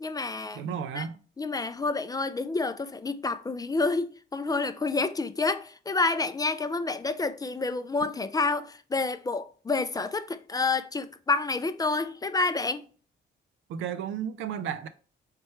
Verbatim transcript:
Nhưng mà Đúng rồi á. nhưng mà thôi bạn ơi, đến giờ tôi phải đi tập rồi bạn ơi. Không thôi là cô giáo chịu chết. Bye bye bạn nha. Cảm ơn bạn đã trò chuyện về một môn thể thao, về bộ về sở thích uh, trượt băng này với tôi. Bye bye bạn. Ok, cũng cảm ơn bạn đã